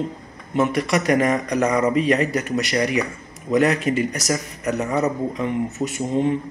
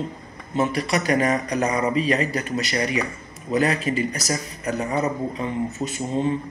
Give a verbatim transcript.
منطقتنا العربية عدة مشاريع، ولكن للأسف العرب أنفسهم